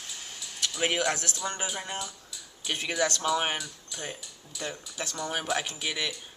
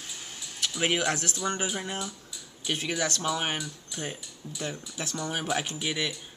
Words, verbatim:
video as this one does right now, just because that's smaller and put the that's smaller, but I can get it